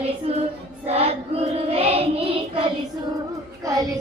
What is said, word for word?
ಸದ್ಗುರುವೇ ನೀ ಕಲಿಸು ಕಲಿಸು